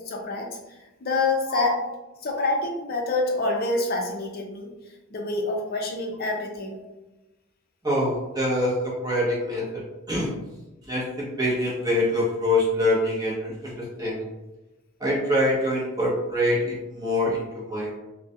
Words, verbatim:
Socrates. The Sa- Socratic methods always fascinated me, the way of questioning everything. Oh, the Socratic method. That's a brilliant way to approach learning and understanding. I try to incorporate it more into my